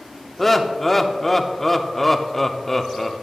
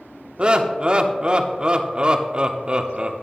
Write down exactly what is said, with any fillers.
(no speech)